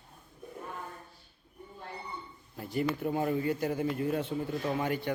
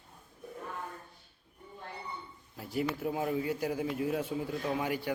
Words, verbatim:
જે મિત્રો મારો વિડીયો અત્યારે તમે જોઈ રહ્યા છો મિત્રો, તો અમારી